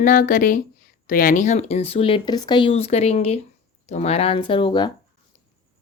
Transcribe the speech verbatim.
ना करें, तो यानी हम इंसुलेटर्स का यूज़ करेंगे। तो हमारा आंसर होगा